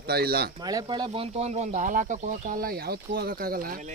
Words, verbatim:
ಆಗ್ತಾ ಇಲ್ಲ. ಮಳೆ ಪಳೆ ಬಂತು ಅಂದ್ರೆ ಒಂದು ಹಾಲು ಹಾಕಕ್ ಹೋಗಕ್ಕಾಗಲ್ಲ, ಯಾವ್ದಕ್ಕೂ ಹೋಗಕ್ಕಾಗಲ್ಲ.